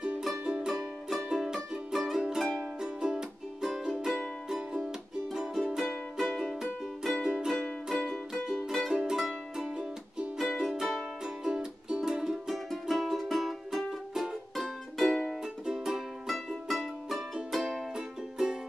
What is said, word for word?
(no speech)